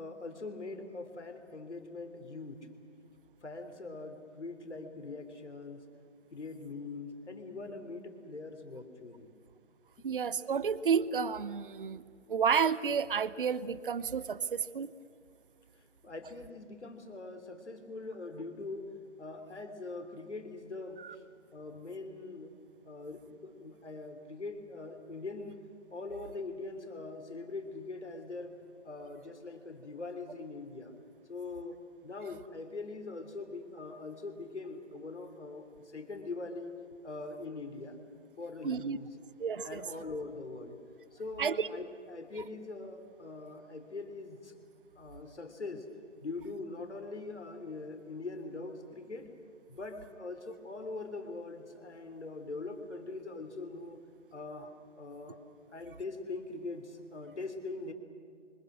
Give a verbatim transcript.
uh, also made a fan engagement huge. Fans uh, tweet like reactions, create memes, and even uh, meet players virtually. Yes. What do you think? Um, why I P L, I P L become so successful? I P L is becomes uh, successful uh, due to uh, as uh, cricket is the uh, main uh, uh, cricket uh, Indian all over the Indians uh, celebrate cricket as their uh, just like a Diwali is in India. So now I P L is also be, uh, also became one of uh, second Diwali uh, in India for the youths Yes. Yes. and Yes. all over the world. I So I, think. IPL is uh, uh, I P L is uh, success due to not only uh, uh, Indian loves cricket but also all over the world and uh, developed countries also know uh, uh, and test playing crickets uh, test playing